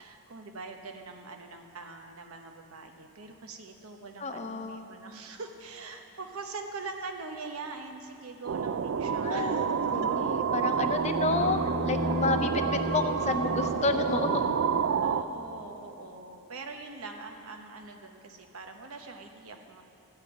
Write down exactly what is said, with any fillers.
Kung 'di ba yung gano'n ang ano ng, ah, ng mga babae. Pero kasi ito walang ano, eh, Oo. walang kung kung saan ko lang ano yayain, sige go lang din siya. Sige, parang ano din 'no, like mabibitbit mo kung saan mo gusto 'no? Oo, oo. Pero yun lang ang ang ano dun kasi parang wala siyang idea kung